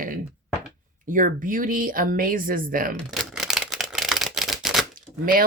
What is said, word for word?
Your beauty amazes them. Male